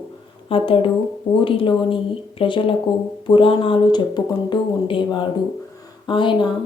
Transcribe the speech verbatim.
అతడు ఊరిలోని ప్రజలకు పురాణాలు చెప్పుకుంటూ ఉండేవాడు. ఆయన